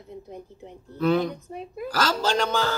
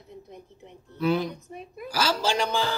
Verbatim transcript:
in twenty twenty. Mm. And it's my birthday. Aba naman!